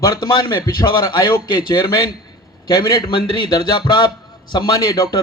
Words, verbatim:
वर्तमान में पिछड़ा वर्ग आयोग के चेयरमैन, कैबिनेट मंत्री दर्जा प्राप्त सम्मानीय डॉक्टर